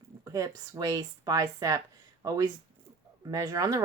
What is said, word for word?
hips, waist, bicep. Always measure on the